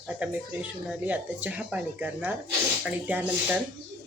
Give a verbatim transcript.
आता मी फ्रेश होऊन आली. आता चहा पाणी करणार आणि त्यानंतर